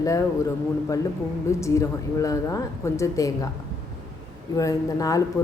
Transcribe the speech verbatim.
ஒரு மூணு பல்லு பூண்டு, ஜீரகம், இவ்வளோ தான். கொஞ்சம் தேங்காய், இவ்வளோ இந்த நாலு பொருள்